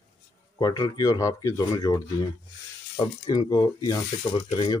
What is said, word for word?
Quarter की और half की दोनों जोड़ दिए। अब इनको यहाँ से कवर करेंगे